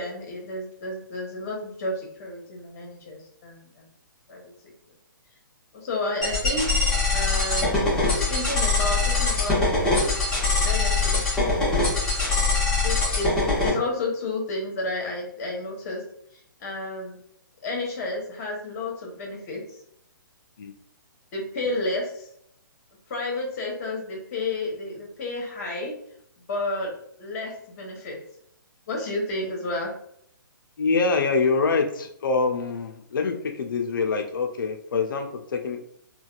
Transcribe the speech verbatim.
And it, there's there's there's a lot of job security in an N H S than than private sector. Also, I, I think um, thinking about thinking about benefits, it, it, there's also two things that I I, I noticed. Um, N H S has lots of benefits. Mm. They pay less. Private sectors they pay they, they pay high but less benefits. What do you think as well? Yeah, yeah, you're right. Um, let me pick it this way. Like, okay, for example, taking